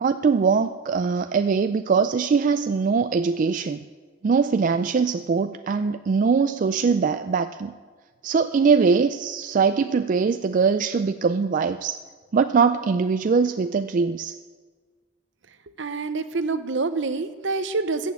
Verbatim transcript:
or to walk uh, away because she has no education, no financial support, and no social ba- backing. So, in a way, society prepares the girls to become wives, but not individuals with the dreams. And if we look globally, the issue doesn't